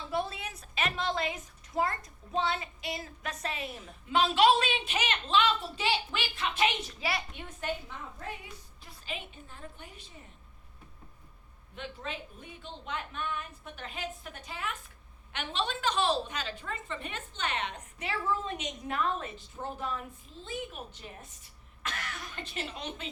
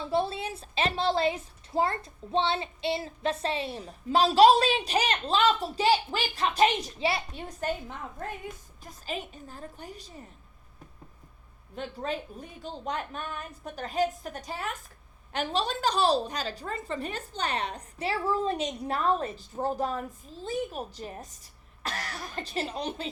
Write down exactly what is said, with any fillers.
Mongolians and Malays weren't one in the same. Mongolian can't lawful get with Caucasian. Yet you say my race just ain't in that equation. The great legal white minds put their heads to the task, and lo and behold, had a drink from his flask. Their ruling acknowledged Roldan's legal gist. I can only